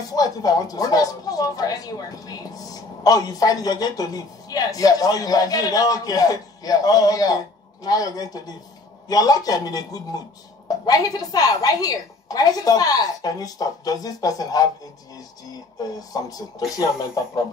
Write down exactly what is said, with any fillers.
Sweat if I want to sweat. Just pull over anywhere, please. Oh, you finally you're going to leave? Yes. Yes. Oh, you might leave. Oh, okay. Yeah. yeah. Oh, okay. Yeah. Now you're going to leave. You're lucky I'm in a good mood. Right here to the side. Right here. Right here to stop. the side. Can you stop? Does this person have A D H D uh, something? Does she have mental problem?